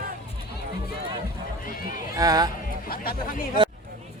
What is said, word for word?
อ่า